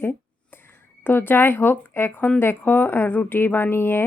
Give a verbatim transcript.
তো যাই হোক, এখন দেখো রুটি বানিয়ে